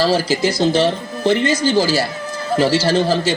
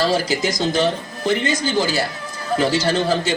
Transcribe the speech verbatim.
आमर केते सुंदर परिवेश भी बढ़िया नदी ठानु हमके